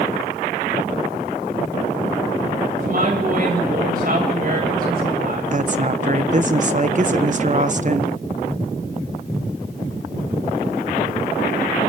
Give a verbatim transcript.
My boy in the North South Americans is alive. That's not very businesslike, is it, Mister Austin?